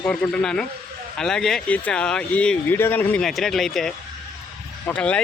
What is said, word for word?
కోరుకుంటున్నాను. అలాగే ఈ ఈ వీడియో కనుక మీకు నచ్చినట్లయితే ఒక లైక్